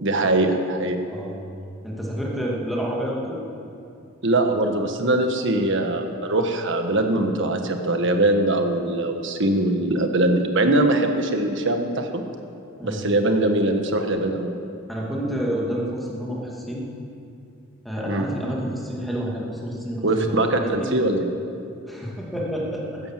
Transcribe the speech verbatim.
دي حقيقة حقيقة. انت سافرت بلاد عربية قبل كده؟ لا برضه، بس انا نفسي آه، اروح بلاد من بتوع اسيا، بتوع اليابان بقى وال- والصين والبلاد دي، مع ان انا ما بحبش الشعب بتاعهم. بس مم. اليابان جميلة، نفسي اروح اليابان قوي. انا كنت قدامي فرصة ان انا اروح الصين. آه، انا عارف امم. الاماكن في الصين حلوة هناك، وسور الصين الكبير وقفت معاك على والحاجات دي. التنسيق ولا ايه؟